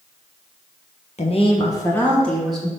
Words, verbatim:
The name of Ferralti was